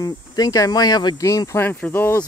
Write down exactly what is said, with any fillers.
I think I might have a game plan for those.